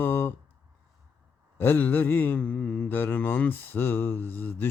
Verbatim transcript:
Ellerim dermansız